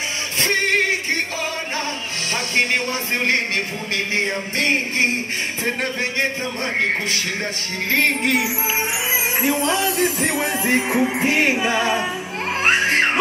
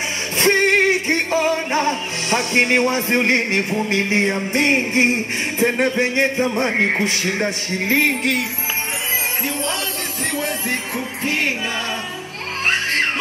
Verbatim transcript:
sikiona hakini wazi ulinivumilia mingi, tena venye tamani kushinda shilingi, ni wazi siwezi kupinga.